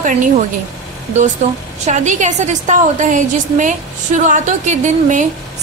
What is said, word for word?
करनी होगी। दोस्तों, शादी एक ऐसा रिश्ता होता है जिसमें शुरुआतों के दिन में